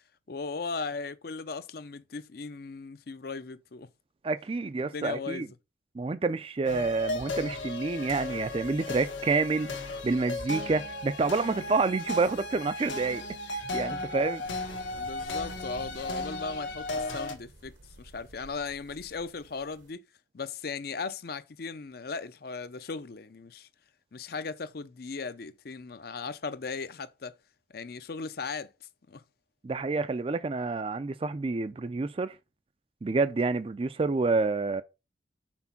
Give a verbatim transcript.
وهو كل ده اصلا متفقين في برايفت اكيد يا اسطى والدنيا اكيد. بايظه. ما هو انت مش ما هو انت مش تنين يعني هتعمل لي تراك كامل بالمزيكا ده؟ انت عقبال ما ترفعه على اليوتيوب هياخد اكتر من عشر دقايق يعني انت فاهم. بالظبط اه، عقبال بقى ما يحط الساوند افكتس مش عارف ايه، انا يعني ماليش قوي في الحوارات دي، بس يعني اسمع كتير ان لا الحوار ده شغل يعني، مش مش حاجه تاخد دقيقه دقيقتين عشر دقايق حتى، يعني شغل ساعات. ده حقيقة، خلي بالك انا عندي صاحبي بروديوسر، بجد يعني بروديوسر، و